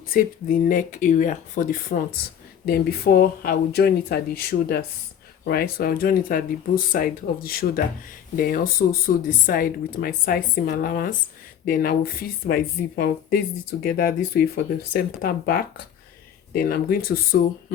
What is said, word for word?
tape the neck area for the front. Then before I will join it at the shoulders, right? So I'll join it at the both side of the shoulder. Then also sew the side with my size seam allowance. Then I will fix my zip. I'll place it together this way for the center back. Then I'm going to sew